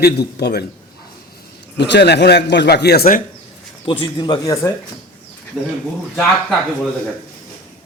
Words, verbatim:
দুধ পাবেন, বুঝছেন? এখন এক মাস বাকি আছে, পঁচিশ দিন বাকি আছে। দেখেন গরুর জাত কাকে বলে দেখেন,